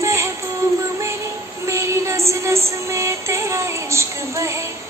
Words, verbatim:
महबूब मेरी मेरी नस नस में तेरा इश्क बहे।